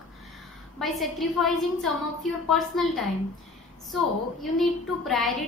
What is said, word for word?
by sacrificing some of your personal time. So you need to prioritize